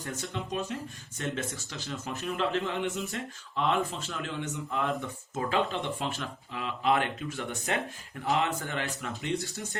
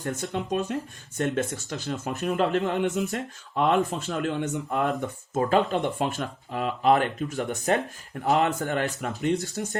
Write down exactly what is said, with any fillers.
cell से composed हैं. Cell based structure and function of living organisms हैं. All function of living organisms are the product of the function of uh, our activities of the cell, and all cell arise from pre-existing cell.